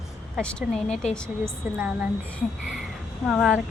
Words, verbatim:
first నేనే taste చూస్తున్నానండి మా వారికి